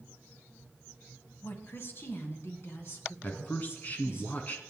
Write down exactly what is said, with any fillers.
What Christianity does for At first, she watched